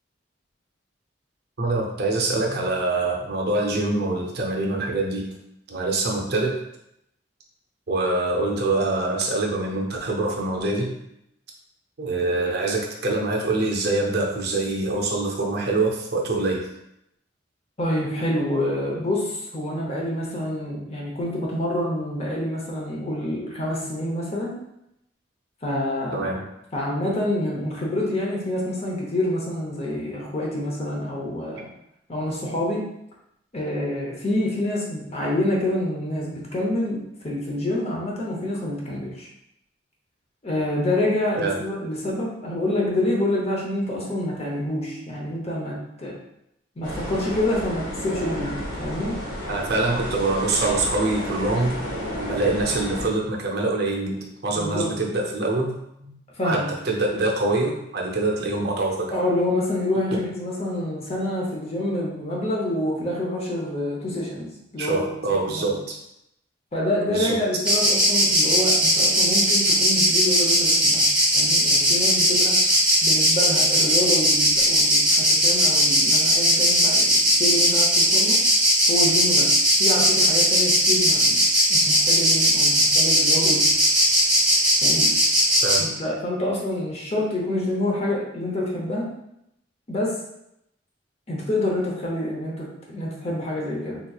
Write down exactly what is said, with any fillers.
أنا كنت عايز أسألك على موضوع الجيم والتمارين والحاجات دي. أنا لسه مبتدئ، وقلت بقى أسألك بما إن أنت خبرة في المواضيع دي. آه، عايزك تتكلم معايا تقول لي إزاي أبدأ وإزاي أوصل لفورمة حلوة في وقت قليل. طيب حلو. آه، بص، هو انا بقالي مثلا يعني كنت بتمرن بقالي مثلا قول خمس سنين مثلا. ف تمام. فعامة من من خبرتي، يعني في ناس مثلا كتير مثلا زي اخواتي مثلا او او ناس صحابي. آه، في في ناس عينة كده من الناس بتكمل في ال- في الجيم عامة، وفي ناس ما بتكملش. آه، ده راجع يعني لسبب لسبب انا بقول لك ده ليه، بقول لك ده عشان انت اصلا ما تعملهوش، يعني انت ما ت- ما تفكرش كده فما تسيبش الجيم، فاهمني؟ أنا فعلا كنت ببص على أصحابي كلهم، بلاقي الناس اللي فضلت مكملة قليل جدا. معظم الناس بالظبط. بتبدأ في الأول، حتى فاهمك. بتبدأ بداية قوية، بعد كده تلاقيهم قطعوا فجأة. اه، اللي هو مثلا يروح يحجز مثلا سنة في الجيم بمبلغ، وفي الآخر يخش في تو سيشنز اللي هو شهر، اه شهر مثلا. بالظبط. فده ده راجع بالظبط. لسبب أصلا، اللي هو أنت أصلا ممكن تكون مش دي الرياضة اللي أنت بتحبها، فاهمني؟ يعني في ناس بتبقى بالنسبة لها الرياضة وال- والخسسان أو ال- إنها أيا كان بقى الشيء اللي أنت عايز توصل له هو الجيم بس. في على فكرة حاجات تانية كتير ما- مش محتاجة جيم أو مش محتاجة الرياضة دي، فاهمني؟ فعلا. فأنت فأنت أصلا مش شرط يكون الجيم هو الحاجة اللي أنت بتحبها، بس انت تقدر ان انت تخلي ان انت ان انت تحب حاجه زي كده.